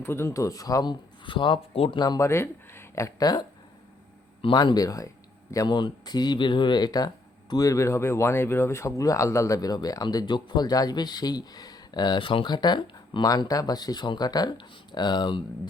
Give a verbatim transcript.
পর্যন্ত সব সব কোড নাম্বারের একটা মান বের হয়। যেমন থ্রি বের হবে, এটা টু এর বের হবে, ওয়ানের বের হবে, সবগুলো আলাদা আলাদা বের হবে। আমাদের যোগফল যা আসবে সেই সংখ্যাটার মানটা বা সেই সংখ্যাটার